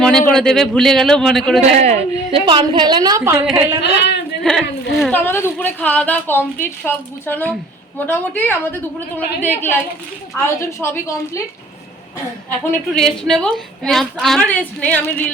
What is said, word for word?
মনে করে দেবে, ভুলে গেলেও মনে করে দেবে যে পান খাইলে না পান খাইলে না। তো আমাদের দুপুরে খাওয়া দাওয়া কমপ্লিট, সব গুছানো মোটামুটি আমাদের দুপুরে তোমরা তো দেখলাই আয়োজন সবই কমপ্লিট। এখন একটু রেস্ট নেবো, আমার রেস্ট নেই, আমি